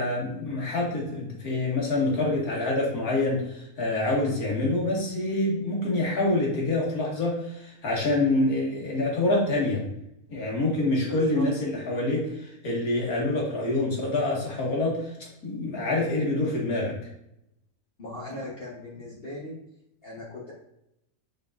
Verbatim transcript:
محدد في مثلًا متارجت على هدف معين آآ عاوز يعمله، بس ممكن يحوّل اتجاهه في لحظة عشان ال لاعتبارات تانية، يعني ممكن مش كل بالضبط. الناس اللي حواليك اللي قالوا لك رأيهم سواء ده صح أو غلط، عارف إيه اللي بيدور في دماغك. ما هو أنا كان بالنسبة لي أنا كنت